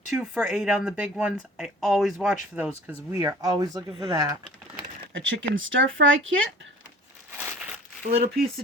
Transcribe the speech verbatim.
two for eight on the big ones. I always watch for those because we are always looking for that. A chicken stir fry kit. A little piece of